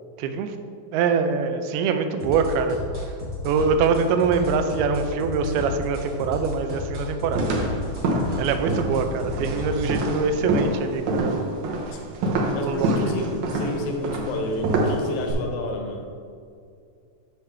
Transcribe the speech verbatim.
Teve um. É, sim, é muito boa, cara. Eu, eu tava tentando lembrar se era um filme ou se era a segunda temporada, mas é a segunda temporada. Ela é muito boa, cara. Termina de um jeito excelente ali, cara. Mas não pode sem, sem muito spoiler. O que você acha lá da hora, cara?